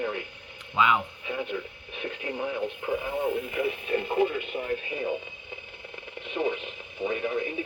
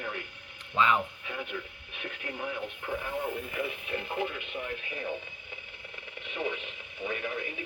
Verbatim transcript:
Wow. Hazard, sixty miles per hour wind gusts and quarter-size hail. Source, radar indicator.